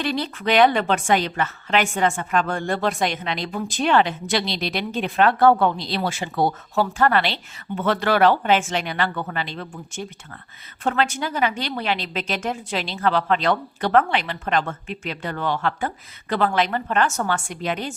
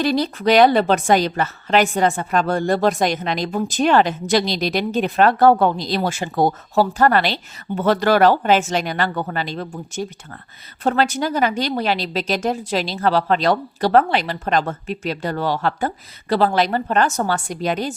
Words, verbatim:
दैदेनगिरिनि खुगाया लोबर जायोब्ला रायजो राजाफ्राबो लोबर जायो होननानै बुंथियो आरो जोंनि दैदेनगिरिफ्रा गाव गावनि इमोशनखौ हमथानानै भद्र राव रायज्लायनो नांगौ होननानैबो बुंथियो बिथाङा। फोरमायथिनो गोनांदि मैयानि बे गेदेर जयनिं हाबाफारियाव गोबां लाइमोनफोराबो बिपिएफ दोलोआव हाबदों। गोबां लाइमोनफोरा समाज सिबियारि